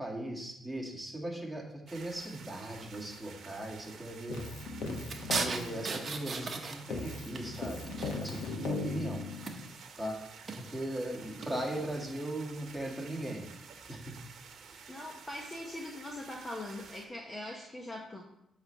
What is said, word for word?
país desses, você vai chegar, vai ter a cidade desses locais, você vai ver essa tecnologia que tem aqui, sabe? Essa é a minha opinião, tá? Porque praia Brasil não perde pra ninguém. Não, faz sentido o que você tá falando. É que eu acho que o Japão